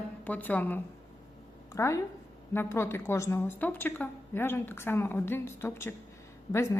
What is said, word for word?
По цьому краю навпроти кожного стовпчика в'яжемо так само один стовпчик без